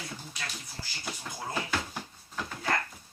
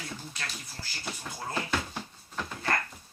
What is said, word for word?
les bouquins qui font chier, qui sont trop longs.